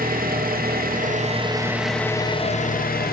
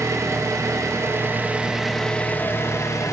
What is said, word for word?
(no speech)